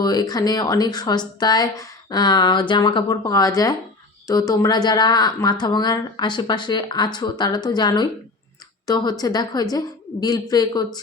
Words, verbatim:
তো এখানে অনেক সস্তায় জামা কাপড় পাওয়া যায়। তো তোমরা যারা মাথাভাঙার আশেপাশে আছো তারা তো জানোই। তো হচ্ছে দেখো এই যে বিল পে করছে।